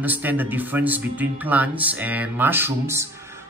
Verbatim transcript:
understand the difference between plants and mushrooms,